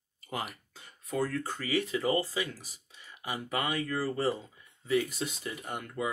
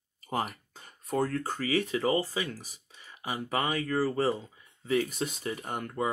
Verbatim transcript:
Why? For you created all things, and by your will they existed and were